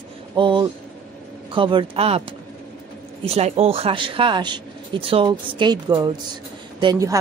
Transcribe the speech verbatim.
all covered up. It's like all hush hush. It's all scapegoats. Then you have